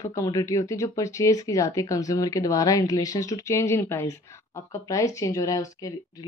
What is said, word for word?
Commodity होती है जो परचेज की जाती है कंज्यूमर के द्वारा in relation to change in price. आपका प्राइस चेंज हो रहा है उसके